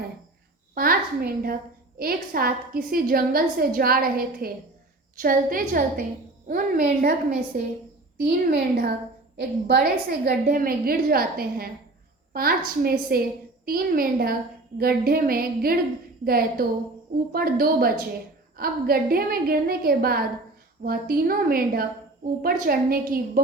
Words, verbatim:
पांच मेंढक एक साथ किसी जंगल से जा रहे थे। चलते चलते उन मेंढक में से तीन मेंढक एक बड़े से गड्ढे में गिर जाते हैं। पांच में से तीन मेंढक गड्ढे में गिर गए तो ऊपर दो बचे। अब गड्ढे में गिरने के बाद वह तीनों मेंढक ऊपर चढ़ने की